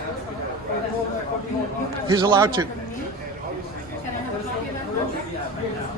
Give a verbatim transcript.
He's allowed to.